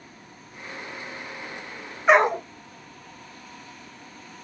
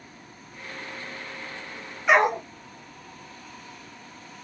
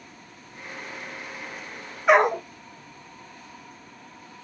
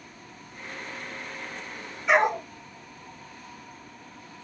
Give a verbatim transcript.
(no speech)